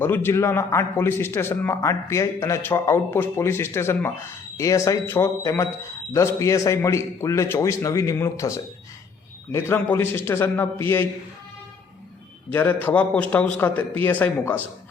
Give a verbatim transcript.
ભરૂચ જિલ્લાના આઠ પોલીસ સ્ટેશનમાં આઠ પીઆઈ અને છ આઉટપોસ્ટ પોલીસ સ્ટેશનમાં એએસઆઈ છ તેમજ દસ પીએસઆઈ મળી કુલ્લે ચોવીસ નવી નિમણૂક થશે. નેત્રંગ પોલીસ સ્ટેશનના પીઆઈ જ્યારે થવા પોસ્ટ હાઉસ ખાતે પીએસઆઈ મુકાશે.